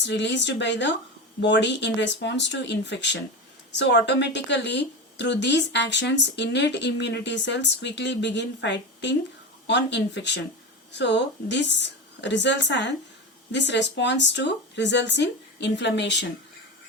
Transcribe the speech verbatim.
released by the body in response to infection. So automatically through these actions, innate immunity cells quickly begin fighting on infection. So this results and this response to results in inflammation.